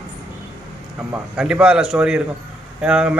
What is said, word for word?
ஆமாம், கண்டிப்பாக அதில் ஸ்டோரி இருக்கும்.